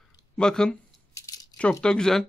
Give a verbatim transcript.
Bakın. Çok da güzel.